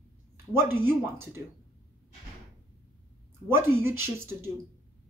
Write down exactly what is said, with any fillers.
What do you want to do? What do you choose to do?